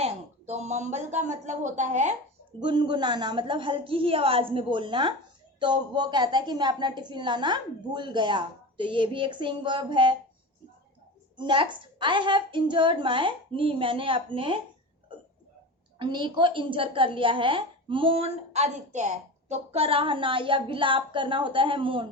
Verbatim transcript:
तो मम्बल का मतलब होता है गुनगुनाना, मतलब हल्की ही आवाज में बोलना। तो वो कहता है कि मैं अपना टिफिन लाना भूल गया, तो ये भी एक सेइंग वर्ब है। नेक्स्ट, आई हैव इंजर्ड माई नी, मैंने अपने नी को इंजर कर लिया है। मोन आदित्य, तो कराहना या विलाप करना होता है मोन।